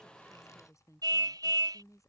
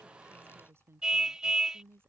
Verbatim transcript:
after has been caught as soon as